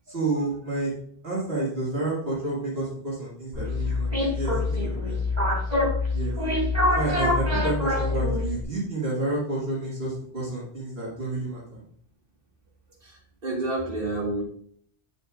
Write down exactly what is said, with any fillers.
So my answer is, does viral culture make us focus on things that don't really matter? Yes, most of the time. Yes. Fine, I, I put that question back to you. Do you think that viral culture makes us focus on things that don't really matter? Exactly. I would